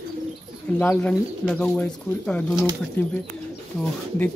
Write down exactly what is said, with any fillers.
लाल रंग लगा हुआ है इसको दोनों पट्टी पे। तो देख